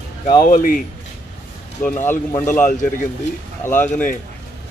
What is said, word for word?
కావలిలో నాలుగు మండలాలు జరిగింది. అలాగనే